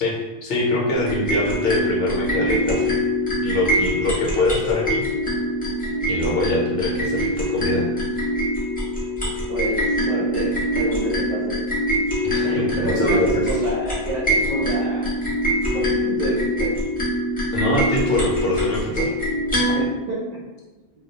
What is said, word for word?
Sí, sí, creo que definitivamente primero me quedaría en casa. Lo que, lo que pueda estar aquí y luego ya tendré que salir por comida. Pues, suerte, tengo que pasar. Muchas gracias. Por la, gracias por la, por el punto de vista. No, a ti por, por ser